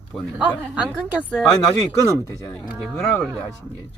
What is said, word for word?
번입니다. 어, 안 끊겼어요. 아니 나중에 끊으면 되잖아요. 이게 허락을 하신 게